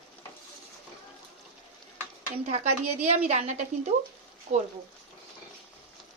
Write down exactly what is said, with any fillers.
আমি ঢাকা দিয়ে দিয়ে আমি রান্নাটা কিন্তু করব।